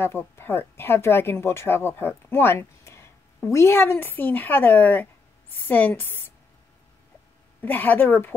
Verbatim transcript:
Travel Part, Have Dragon Will Travel Part one. We haven't seen Heather since the Heather report.